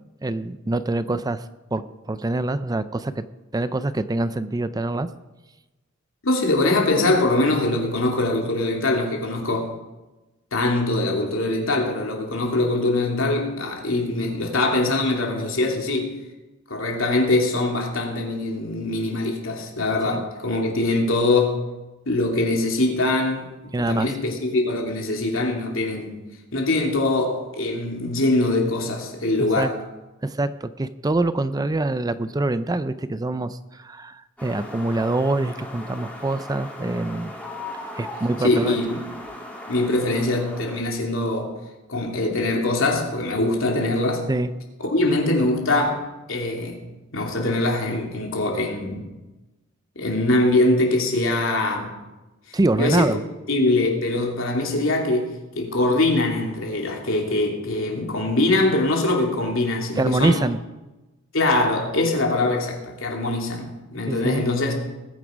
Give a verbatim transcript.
el no tener cosas por, por tenerlas, o sea, cosas que, tener cosas que tengan sentido tenerlas. Vos si te pones a pensar, por lo menos de lo que conozco de la cultura oriental, no es que conozco tanto de la cultura oriental, pero lo que conozco de la cultura oriental, ah, y me- lo estaba pensando mientras me lo decías, y sí, correctamente son bastante mini- minimalistas, la verdad. Como que tienen todo lo que necesitan, Y nada también más. específico lo que necesitan, y no tienen, no tienen todo eh, lleno de cosas el Exacto, lugar. exacto, que es todo lo contrario a la cultura oriental, ¿viste? Que somos eh, acumuladores, que juntamos cosas, eh, es muy propio nuestro. Sí, mi, mi preferencia termina siendo con- eh, tener cosas, porque me gusta tenerlas. Sí, Obviamente me gusta, eh, me gusta tenerlas en, en, co- en- en un ambiente que sea, sí, iba a decir ordenado. compatible, pero para mí sería que, que coordinan entre ellas, que, que, que combinan, pero no solo que combinan, Que sino que son, armonizan. claro, esa es la palabra exacta, que armonizan. ¿Me Sí, entendés? sí. Entonces...